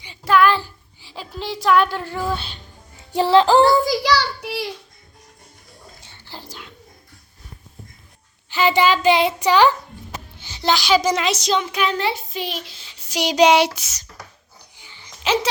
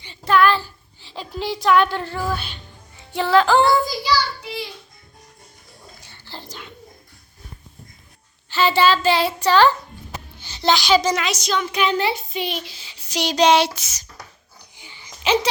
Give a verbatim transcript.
تعال ابني تعال بنروح. يلا قوم. سيارتي. هذا بيته. راح بنعيش يوم كامل في في بيت. انت